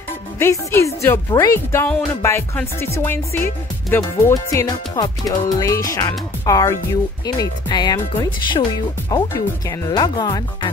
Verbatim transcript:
This is the breakdown by constituency, the voting population. Are you in it? I am going to show you how you can log on and